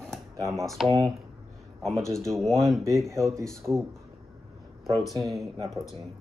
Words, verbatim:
Got my spoon. I'm gonna just do one big healthy scoop protein, not protein,